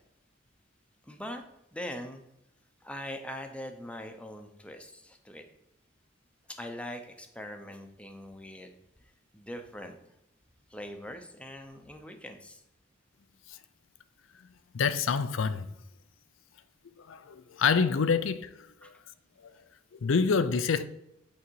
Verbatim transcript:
But then I added my own twist to it. I like experimenting with different flavors and ingredients. That sounds fun. Are you good at it? Do your dishes